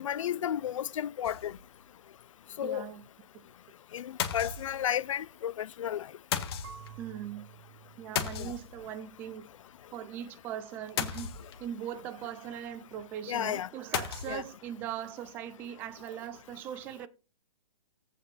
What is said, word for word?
money is the most important. So Yeah. in personal life and professional life. Hmm. Yeah, money Yeah. is the one thing for each person in both the personal and Yeah, professional yeah. to Yeah. success in the society as well as the social